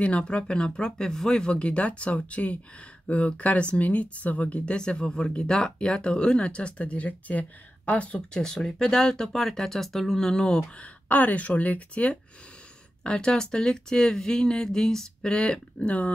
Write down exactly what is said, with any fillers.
din aproape în aproape, voi vă ghidați sau cei uh, care sunt meniți să vă ghideze vă vor ghida, iată, în această direcție a succesului. Pe de altă parte, această lună nouă are și o lecție. Această lecție vine dinspre uh,